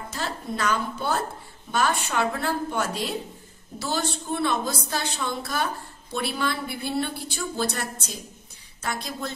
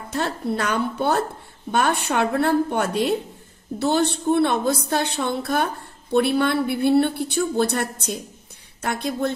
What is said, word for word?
অর্থাৎ নামপদ বা সর্বনাম পদের দোষ গুণ অবস্থা সংখ্যা পরিমাণ বিভিন্ন কিছু বোঝাচ্ছে, তাকে বল